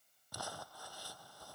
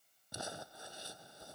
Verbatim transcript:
(no speech)